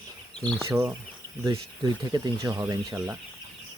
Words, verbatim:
তিনশো দুই দুই থেকে তিনশো হবে ইনশাল্লাহ।